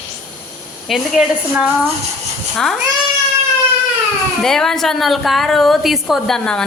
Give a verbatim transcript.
ఎందుకు ఏడుస్తున్నావు? దేవాంశ్ అన్న కారు తీసుకొద్దన్నామని